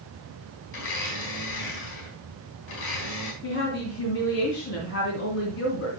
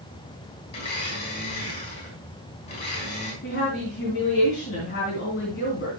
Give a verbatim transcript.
We had the humiliation of having only Gilbert.